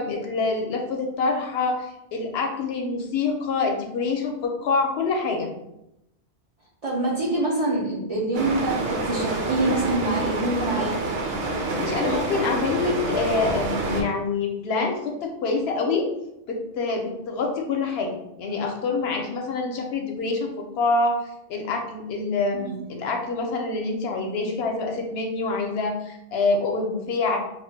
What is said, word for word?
ال- لفة الطرحة، الأكل، الموسيقى، الديكوريشن في القاعة، كل حاجة. طب ما تيجي مثلا اليوم ده تشاركيني مثلا مع اليوم معاكي. مش أنا ممكن أعمل لك آه يعني بلان، خطة كويسة قوي، بت بتغطي كل حاجة. يعني أختار معاكي مثلا شكل الديكوريشن في القاعة، الأكل ال- الأكل مثلا اللي انت عايزاه. شوفي عايزة بقى ست منيو، عايزة آه أوبن بوفيه،